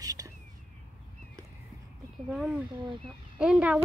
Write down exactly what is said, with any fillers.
Big rumble. And I